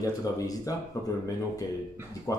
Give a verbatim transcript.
biglietto da visita, proprio il menu che di quattro